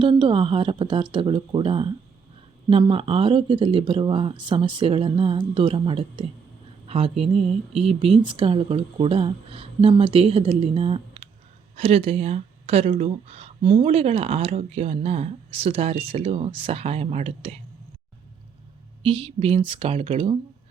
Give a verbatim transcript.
ಒಂದೊಂದು ಆಹಾರ ಪದಾರ್ಥಗಳು ಕೂಡ ನಮ್ಮ ಆರೋಗ್ಯದಲ್ಲಿ ಬರುವ ಸಮಸ್ಯೆಗಳನ್ನು ದೂರ ಮಾಡುತ್ತೆ. ಹಾಗೆಯೇ ಈ ಬೀನ್ಸ್ ಕಾಳುಗಳು ಕೂಡ ನಮ್ಮ ದೇಹದಲ್ಲಿನ ಹೃದಯ, ಕರುಳು, ಮೂಳೆಗಳ ಆರೋಗ್ಯವನ್ನು ಸುಧಾರಿಸಲು ಸಹಾಯ ಮಾಡುತ್ತೆ. ಈ ಬೀನ್ಸ್ ಕಾಳುಗಳು